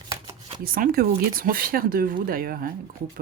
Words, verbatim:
Il semble que vos guides sont fiers de vous d'ailleurs, hein, groupe